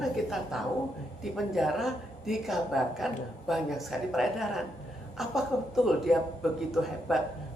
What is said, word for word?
Kita tahu di penjara dikabarkan banyak sekali peredaran. Apakah betul dia begitu hebat